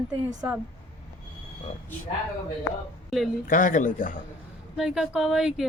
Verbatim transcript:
जानते हैं सब। ले ली कहाँ के लड़का है? लड़का कवई के